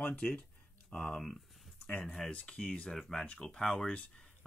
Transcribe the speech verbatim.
haunted um, and has keys that have magical powers.